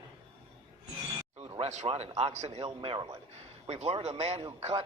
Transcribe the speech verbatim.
Food restaurant in Oxon Hill, Maryland. We've learned a man who cut